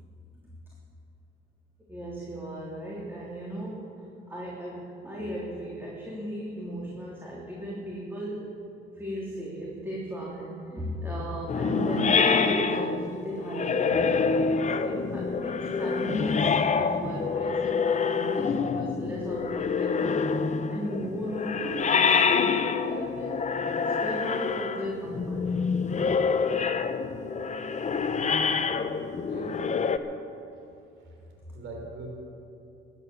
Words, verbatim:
Yes, you are right. And you know, I ag- I agree. Action need emotional safety. When people feel safe, they try. Uh, and when they feel unsafe, they hide or avoid. So in families, families uh, raise their children to focus less on protecting and more on understanding uh, their limits. They don't give their comfort like uh,